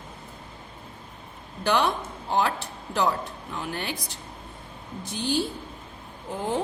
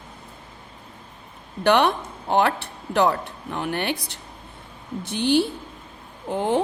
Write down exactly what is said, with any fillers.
dot dot. Now next G O